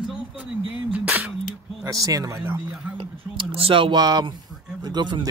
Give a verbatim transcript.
That's sand in my mouth. So um, we go from there.